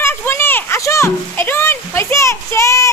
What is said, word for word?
আসবো নে, আসো এডুন হইছে শেষ।